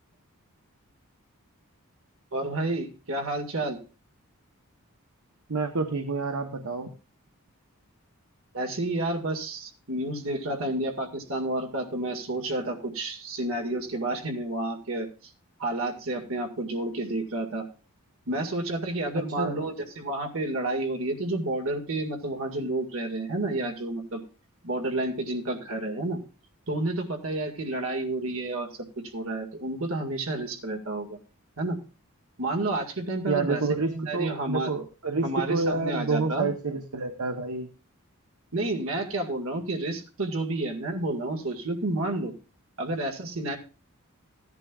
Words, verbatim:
और भाई, क्या हाल चाल। मैं तो ठीक हूँ यार। आप बताओ। ऐसे ही यार, बस न्यूज़ देख रहा था इंडिया पाकिस्तान वॉर का, तो मैं सोच रहा था कुछ सिनेरियोज के बारे में, वहां के हालात से अपने आप को जोड़ के देख रहा था। मैं सोच रहा था कि अगर अच्छा। मान लो जैसे वहां पे लड़ाई हो रही है, तो जो बॉर्डर पे मतलब वहां जो लोग रह रहे हैं ना, या जो मतलब बॉर्डर लाइन पे जिनका घर है है ना, तो उन्हें तो पता है यार कि लड़ाई हो रही है और सब कुछ हो रहा है, तो उनको तो हमेशा रिस्क रहता होगा, है ना। मान लो आज के टाइम पे यार अगर देखो, वैसे रिस्क तो सिनेरियो देखो, हमारे रिस्क हमारे तो सामने यार आ दोनों जाता। साइड से रिस्क रहता है भाई। नहीं, मैं क्या बोल रहा हूँ कि रिस्क तो जो भी है, मैं बोल रहा हूँ सोच लो कि मान लो अगर ऐसा सिनेरियो